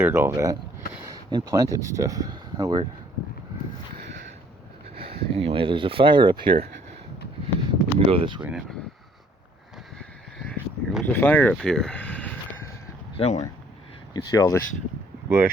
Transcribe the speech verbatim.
cleared all that and planted stuff. Oh, weird. Anyway, there's a fire up here. Let me go this way now. There was a fire up here somewhere. You can see all this bush.